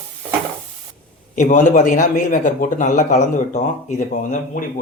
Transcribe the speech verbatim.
இப்போ வந்து பார்த்திங்கன்னா மீல் மேக்கர் போட்டு நல்லா கலந்து விட்டோம். இது இப்போ வந்து மூடி